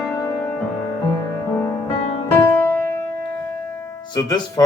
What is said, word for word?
So this part